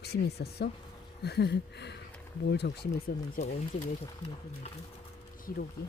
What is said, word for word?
적심했었어? 뭘 적심했었는지, 언제 왜 적심했었는지 기록이